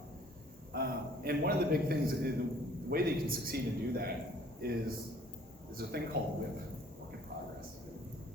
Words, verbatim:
Uh, and one of the big things, the way that you can succeed and do that is, is a thing called W I P.